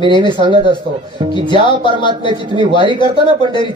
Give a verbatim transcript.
मी नेहमी सांगत असतो की ज्या परमात्म्याची तुम्ही वारी करता ना पंढरी